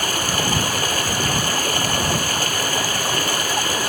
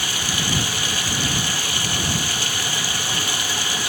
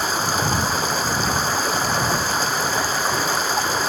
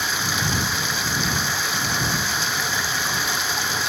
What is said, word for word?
(no speech)